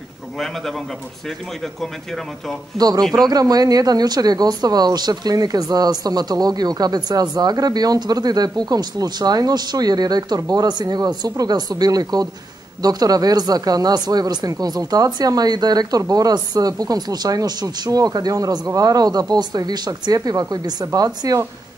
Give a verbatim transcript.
problema, da vam ga posjetimo i da komentiramo to. Dobro, u programu N jedan jučer je gostovao šef klinike za stomatologiju K B C-a Zagreb i on tvrdi da je pukom slučajnošću, jer je rektor Boras i njegova supruga su bili kod doktora Verzaka na svojevrsnim konzultacijama i da je rektor Boras pukom slučajnošću čuo kad je on razgovarao da postoji višak cjepiva koji bi se bacio